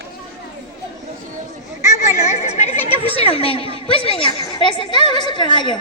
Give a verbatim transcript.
Ah, bueno, estos parecen que fuixeron ben. Pois veña, presentado vos outro gallo.